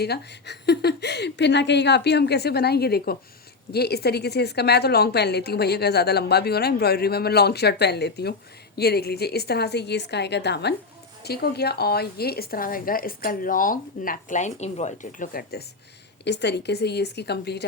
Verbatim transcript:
फिर ना कहिएगा आप ही हम कैसे बनाएंगे। देखो ये इस तरीके से इसका, मैं तो लॉन्ग पहन लेती हूँ भैया, अगर ज़्यादा लंबा भी हो ना एम्ब्रॉयडरी में मैं लॉन्ग शर्ट पहन लेती हूँ। ये देख लीजिए इस तरह से ये इसका आएगा दामन, ठीक हो गया। और ये इस तरह आएगा इसका long neckline embroidered, look at this, इस तरीके से ये इसकी कंप्लीट